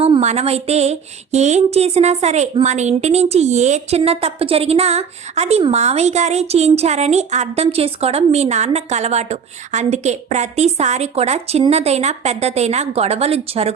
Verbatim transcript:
మనమైతే ఏం చేసినా సరే మన ఇంటి నుంచి ఏ చిన్న తప్పు జరిగినా అది మామయ్య గారే చేయించారని అర్థం చేసుకోవడం మీ నాన్నకు అలవాటు. అందుకే ప్రతిసారి కూడా చిన్నదైనా పెద్దదైనా గొడవలు జరుగు